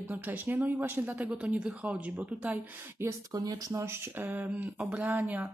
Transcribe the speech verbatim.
jednocześnie. No i właśnie dlatego to nie wychodzi, bo tutaj jest konieczność um, obrania